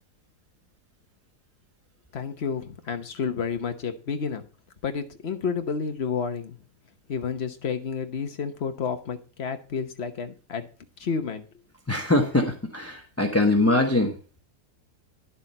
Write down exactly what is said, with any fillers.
Thank you. I'm still very much a beginner, but it's incredibly rewarding. Even just taking a decent photo of my cat feels like an achievement. I can imagine.